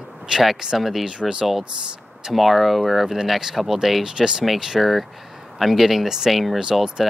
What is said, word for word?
check some of these results tomorrow or over the next couple of days just to make sure I'm getting the same results that